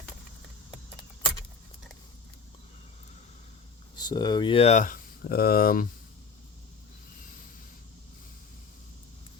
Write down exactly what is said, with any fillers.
So yeah, um,